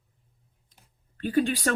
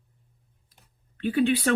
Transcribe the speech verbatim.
You can do so